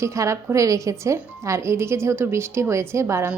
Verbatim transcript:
খারাপ করে রেখেছে। আর এদিকে যেহেতু বৃষ্টি হয়েছে বারান্দা